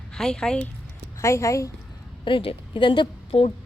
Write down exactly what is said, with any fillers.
hi hi hi hi പറഞ്ഞിട്ട് ഇതെന്ത് പൊ